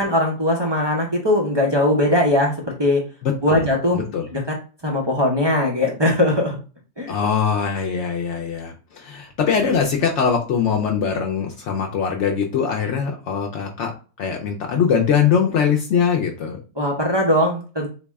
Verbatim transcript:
Kan orang tua sama anak itu nggak jauh beda ya, seperti buah Betul jatuh betul. dekat sama pohonnya gitu. Oh, iya iya iya. Tapi ada nggak sih Kak, kalau waktu momen bareng sama keluarga gitu akhirnya, eee, Kakak kayak minta, "Aduh gantian dong playlist-nya," gitu? Wah pernah dong, ten